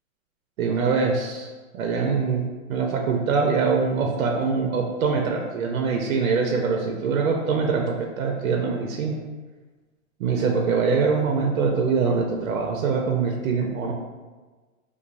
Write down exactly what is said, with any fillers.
Sí, una vez allá en, en la facultad había un, ofta- un optómetra estudiando medicina. Y yo le decía, pero si tú eres optómetra, ¿por qué estás estudiando medicina? Me dice, porque va a llegar un momento de tu vida donde tu trabajo se va a convertir en